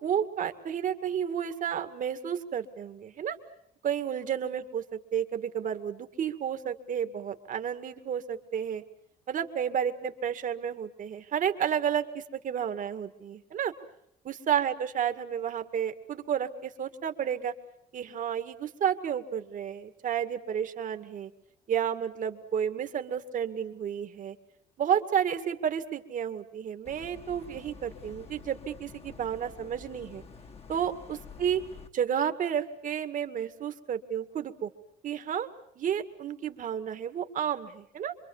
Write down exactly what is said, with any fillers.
वो क कहीं न कहीं वो ऐसा महसूस करते होंगे, है ना? कई उलझनों में हो सकते हैं, कभी-कभार वो दुखी हो सकते हैं, बहुत आनंदित हो सकते हैं, मतलब कई बार इतने प्रेशर में होते हैं। हर एक अलग-अलग किस्म की भावनाएँ होती हैं, है ना? गुस्सा है तो शायद हमें वहाँ पे खुद को रख के सोचना पड़ेगा कि हाँ, ये गुस्सा क्यों कर रहे हैं? शायद ये परेशान हैं या मतलब कोई मिसअंडरस्टैंडिंग हुई है। बहुत सारी ऐसी परिस्थितियाँ होती हैं। मैं तो यही करती हूँ कि जब भी किसी की भावना समझनी है, तो उसकी जगह पे रख के मैं महसूस करती हूँ खुद को कि हाँ, ये उनकी भावना है, वो आम है, है ना?